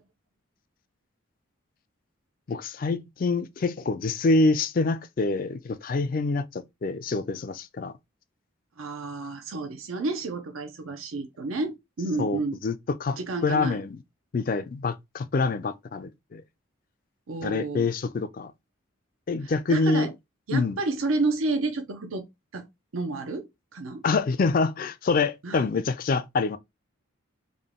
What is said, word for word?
僕最近結構自炊してなくて、結構大変になっちゃって、仕事忙しいから。ああ、そうですよね。仕事が忙しいとね。うんそう、うん。ずっとカッ時間プがない。ラーメンみたい、ばカップラーメンばっか食べてて、おあれ、冷お。食とか。え、逆だから、に、うやっぱん。りそれのせいでちょっと太ったのもあるかな。あ、いや、それ、多分めちゃくちゃあります。